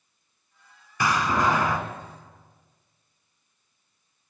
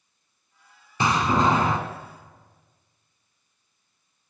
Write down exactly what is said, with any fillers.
(no speech)